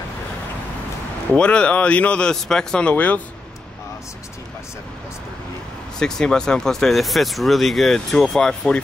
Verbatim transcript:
What are, uh, you know the specs on the wheels? Uh, sixteen by seven plus thirty-eight. sixteen by seven plus thirty. It fits really good. two oh five, forty